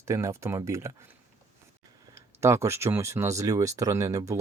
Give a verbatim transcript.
частини автомобіля. Також чомусь у нас з лівої сторони не було